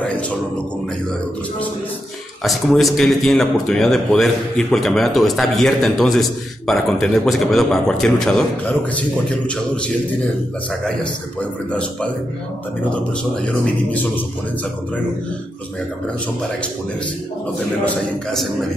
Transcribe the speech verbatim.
él solo, no con una ayuda de otras personas. Así como es que él tiene la oportunidad de poder ir por el campeonato, ¿está abierta entonces para contender pues el campeonato para cualquier luchador? Claro que sí, cualquier luchador. Si él tiene las agallas, se puede enfrentar a su padre, también otra persona. Yo no minimizo los oponentes, al contrario, los megacampeonatos son para exponerse, no tenerlos ahí en casa en una